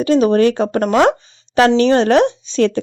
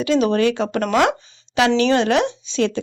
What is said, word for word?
இந்த ஒரே கப்பு நம்ம தண்ணியும் அதில் சேர்த்து